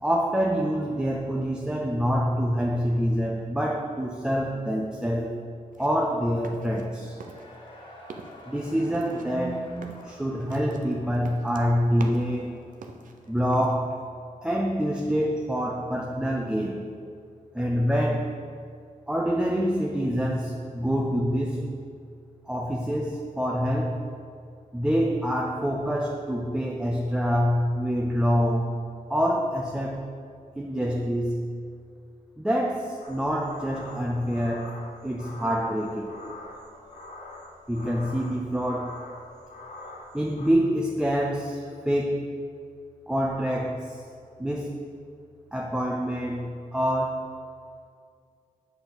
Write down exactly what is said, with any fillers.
often use their position not to help citizens but to serve themselves or their friends. Decisions that should help people are delayed, blocked, and twisted for personal gain. And when ordinary citizens go to these offices for help, they are focused to pay extra, wait long, or accept injustice. That's not just unfair, it's heartbreaking. We can see the fraud in big scams, fake contracts, misappointment, or